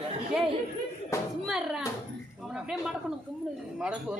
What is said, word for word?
சும்மா அப்படியே மடக்கணும் கும்பிடு மடக்கு